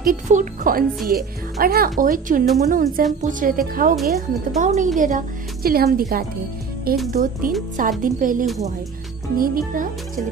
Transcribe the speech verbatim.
Kit food कौन सी है। और हाँ ओए चुन्नू मुन्नू उनसे हम पूछ रहे थे खाओगे, हमें तो भाव नहीं दे रहा। चलिए हम दिखाते हैं, एक दो तीन सात दिन पहले हुआ है, नहीं दिख रहा, चलिए